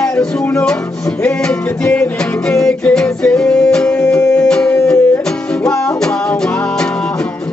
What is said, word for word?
Es uno el que tiene que crecer.